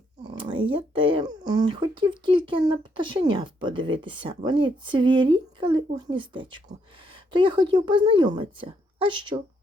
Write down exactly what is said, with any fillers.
Я те хотів тільки на пташенят подивитися. Вони цвірінькали у гніздечку. То я хотів познайомитися. А що?